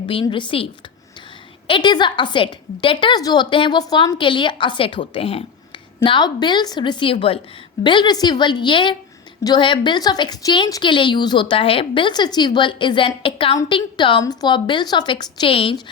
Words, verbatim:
been received. It is a asset. Debtors जो होते हैं वो फर्म के लिए asset होते हैं. Now bills receivable. Bill receivable ये जो है bills of exchange के लिए यूज़ होता है. Bills receivable is an accounting term for bills of exchange